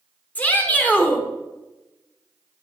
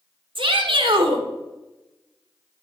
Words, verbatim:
Damn you!